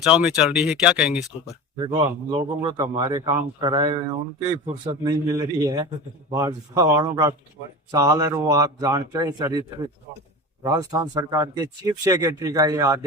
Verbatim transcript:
बचाव में चल रही है, क्या कहेंगे इसके ऊपर? देखो, हम लोगों को तो हमारे काम कराए हैं, उनकी फुर्सत नहीं मिल रही है। भाजपा वालों का साल है, वो आप जानते हैं चरित्र। राजस्थान सरकार के चीफ सेक्रेटरी का ये आदेश